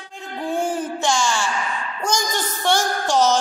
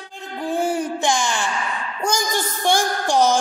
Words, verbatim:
Pergunta: quantos fantômas